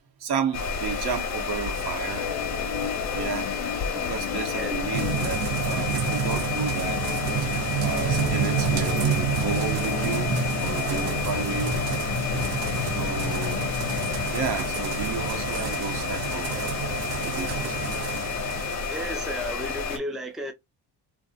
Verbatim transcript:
Some may jump over fire. Yeah, because there's a belief that uh, if you don't do that, uh, spirits will go with you or they will follow you. So yeah, so do you also have those type of uh, beliefs? Yes, uh, we do believe like uh,